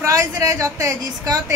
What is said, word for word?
price रह जाता है जी इसका